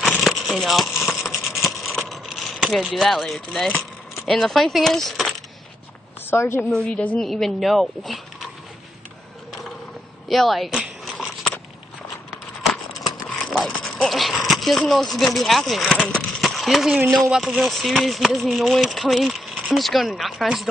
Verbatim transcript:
you know, I'm gonna do that later today. And the funny thing is, Sergeant Moody doesn't even know. Yeah, like, like, he doesn't know this is gonna be happening. I mean, he doesn't even know about the real series. He doesn't even know when it's coming. I'm just gonna knock on his door.